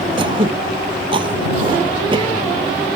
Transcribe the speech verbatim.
(no speech)